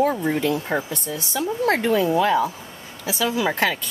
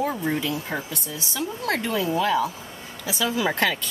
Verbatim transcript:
for rooting purposes. Some of them are doing well, and some of them are kind of cute.